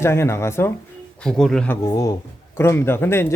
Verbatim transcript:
장에 나가서 구걸을 하고 그럽니다. 근데 이제